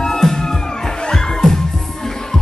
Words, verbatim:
(no speech)